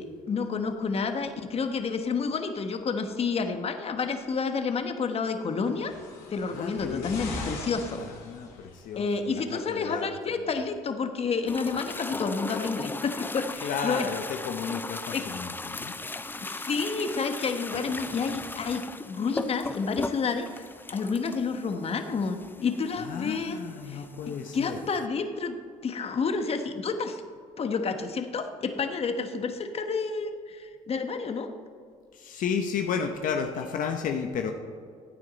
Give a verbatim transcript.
No conozco nada y creo que debe ser muy bonito. Yo conocí Alemania, varias ciudades de Alemania por el lado de Colonia. Te lo recomiendo totalmente, precioso. Ah, Eh, precioso. y si tú sabes hablar inglés, estás listo, porque en Alemania casi todo el mundo habla inglés. No, Claro, te comunicas es- fácilmente, ¿no? sí, sabes que hay lugares muy... Y hay, hay ruinas en varias ciudades, hay ruinas de los romanos, y tú las ves Ah, no y puede quedas ser. para adentro, te juro. O sea, si tú estás, pues yo cacho, ¿cierto? España debe estar súper cerca de, de Alemania, ¿no? Sí, sí, bueno, claro, está Francia, y, pero